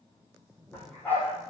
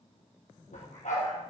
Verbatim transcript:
(no speech)